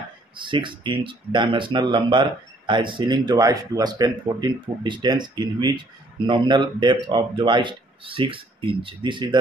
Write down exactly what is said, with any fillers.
six inch dimensional lumber as sealing joist to span fourteen foot distance in which nominal depth of joist six inch. This is the